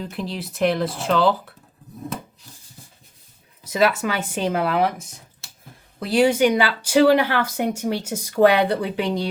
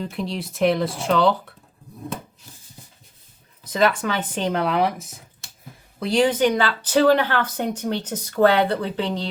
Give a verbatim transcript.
You can use tailor's chalk. So that's my seam allowance. We're using that two and a half centimetre square that we've been using.